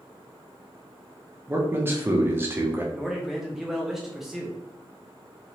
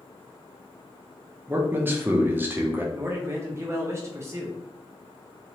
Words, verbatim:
Workman's food is to grant. Ordered grant of U L wish to pursue.